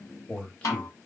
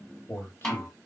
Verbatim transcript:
or two.